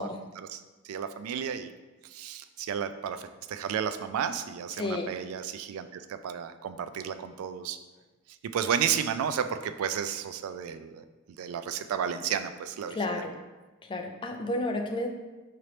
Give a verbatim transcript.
para juntar sí a la familia y sí a la para festejarle a las mamás y hacer una Sí. paella así gigantesca para compartirla con todos. Y pues buenísima, ¿no? O sea, porque pues es, o sea, del de la receta valenciana, pues la original. Claro, claro. Ah, bueno, ahora que me